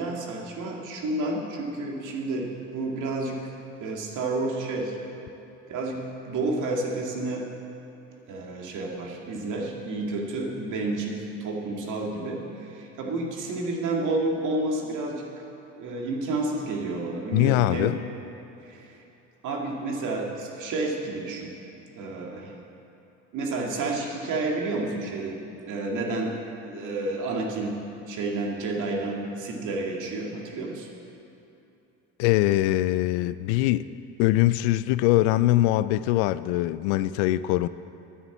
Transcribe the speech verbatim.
Biraz saçma şundan çünkü şimdi bu birazcık e, Star Wars şey, birazcık Doğu felsefesine e, şey yapar, izler. İyi kötü, bencil, toplumsal gibi. Ya bu ikisini birden ol, olması birazcık e, imkansız geliyor bana. Niye abi? Niye? Abi mesela şey gibi düşün. E, mesela sen hikaye biliyor musun şeyi? E, neden e, Anakin şeyden, Jedi'den Sith'lere geçiyor, hatırlıyor musun? Ee, bir ölümsüzlük öğrenme muhabbeti vardı. Manitayı korum.